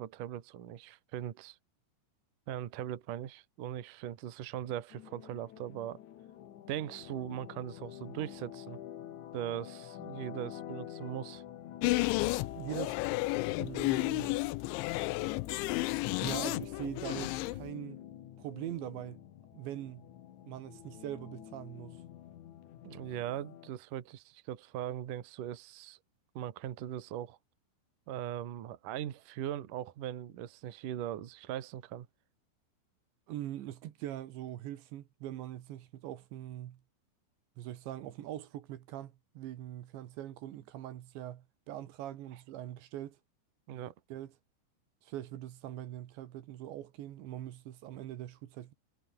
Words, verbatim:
über Tablets und ich finde, ein Tablet meine ich, und ich finde, das ist schon sehr viel vorteilhafter, aber denkst du, man kann das auch so durchsetzen, dass jeder es benutzen muss? Ja. Ja, ich sehe da kein Problem dabei, wenn man es nicht selber bezahlen muss. Ja, das wollte ich dich gerade fragen. Denkst du, es, man könnte das auch ähm, einführen, auch wenn es nicht jeder sich leisten kann? Ähm, Es gibt ja so Hilfen, wenn man jetzt nicht mit auf einen, wie soll ich sagen, auf einen Ausflug mit kann. Wegen finanziellen Gründen kann man es ja beantragen und es wird einem gestellt, Ja, Geld. Vielleicht würde es dann bei den Tabletten so auch gehen und man müsste es am Ende der Schulzeit